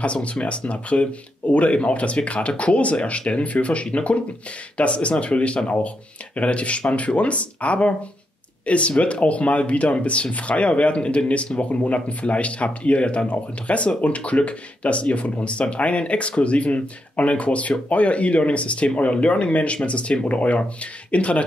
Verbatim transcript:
Passung zum ersten April oder eben auch, dass wir gerade Kurse erstellen für verschiedene Kunden. Das ist natürlich dann auch relativ spannend für uns, aber es wird auch mal wieder ein bisschen freier werden in den nächsten Wochen, Monaten. Vielleicht habt ihr ja dann auch Interesse und Glück, dass ihr von uns dann einen exklusiven Online-Kurs für euer E-Learning-System, euer Learning-Management-System oder euer Intranet